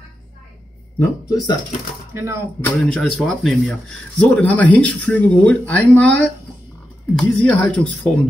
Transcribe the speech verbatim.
Ne? So ist das. Genau. Wir wollen ja nicht alles vorab nehmen hier. So, dann haben wir Hähnchenflügel geholt. Einmal diese hier, Haltungsform